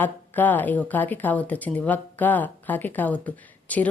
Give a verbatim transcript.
అక్క, ఇగో కాకి కావత్తు వచ్చింది. వక్క, కాకి కావత్తు. చిరు